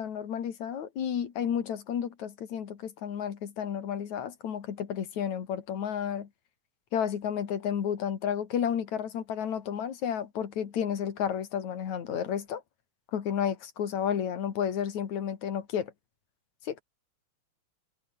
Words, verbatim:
normalizado y hay muchas conductas que siento que están mal, que están normalizadas, como que te presionen por tomar, que básicamente te embutan trago, que la única razón para no tomar sea porque tienes el carro y estás manejando. De resto, creo que no hay excusa válida, no puede ser simplemente no quiero. Sí,